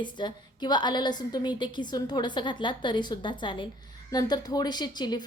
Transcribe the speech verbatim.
Paste किंवा आलं लसूण तुम्ही इथे खिसून थोडंसं घातलात तरीसुद्धा चालेल. नंतर थोडीशी चिली